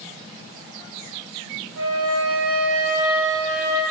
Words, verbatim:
(no speech)